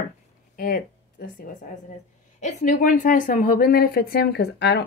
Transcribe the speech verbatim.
It, let's see what size it is. It's newborn size, so I'm hoping that it fits him because I don't